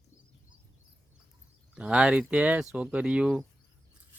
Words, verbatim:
આ રીતે છોકરીઓ